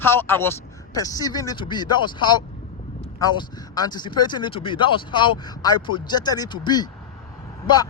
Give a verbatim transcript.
how I was perceiving it to be. That was how I was anticipating it to be. That was how I projected it to be. But